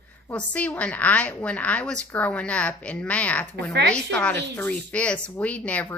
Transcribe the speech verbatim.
Well, see, when I when I was growing up in math, when we thought of three-fifths, we never